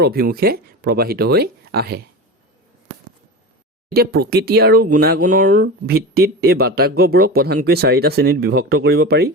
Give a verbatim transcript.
অভিমুখে প্ৰবাহিত হৈ আহে। এতিয়া প্ৰকৃতি আৰু গুণাগুণৰ ভিত্তিত এই বাতাজ্ঞবোৰক প্ৰধানকৈ চাৰিটা শ্ৰেণীত বিভক্ত কৰিব পাৰি।